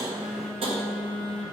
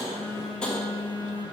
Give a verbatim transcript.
(no speech)